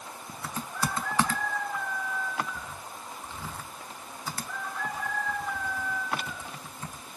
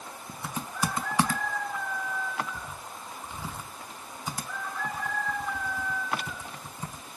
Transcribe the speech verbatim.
(no speech)